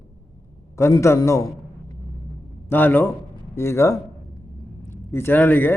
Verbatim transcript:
ಕಂತನ್ನು ನಾನು ಈಗ ಈ ಚಾನಲಿಗೆ